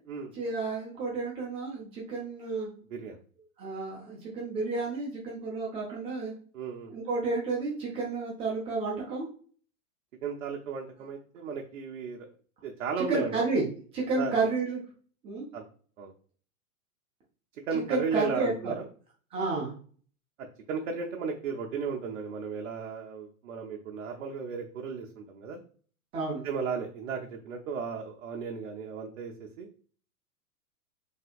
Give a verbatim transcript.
హ్మ్. చీరా ఇంకోటేమిటన్నా చికెన్ బిర్యానీ. ఆహ్, చికెన్ బిర్యానీ, చికెన్ పులావ్ కాకుండా హ్మ్. హ్మ్. ఇంకోటేంటది చికెన్ తాలూకా వంటకం? చికెన్ తాలూకా వంటకమైతే మనకి ఇవి ర చాలా చికెన్ ఉన్నాయండి. కర్రీ. ఆ! చికెన్ చిక్ కర్రీలు హ్మ్. అవును. అవును. చికెన్ చికెన్ కర్రీలు ఎలా కర్రీ ఎక్కువ. అంటున్నారా? ఆ! ఆ! చికెన్ కర్రీ అంటే మనకి రొటీనే ఉంటుందండి. మనం ఎలా మనం ఇప్పుడు నార్మల్‌గా వేరే కూరలు చేస్తుంటాం గదా! అవును. సేమ్ అలానే ఇందాక చెప్పినట్టు ఆహ్, ఆనియన్ గాని అవంతా ఏసేసి